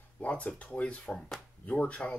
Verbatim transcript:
lots of toys from your child